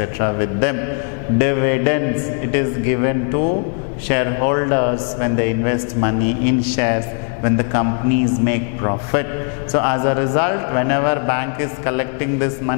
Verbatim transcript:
et cetera with them. Dividends, it is given to shareholders when they invest money in shares, when the companies make profit. So as a result, whenever bank is collecting this money,